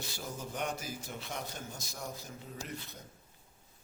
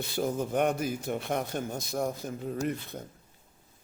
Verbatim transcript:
So levadi torchachem asachem v'rivchem.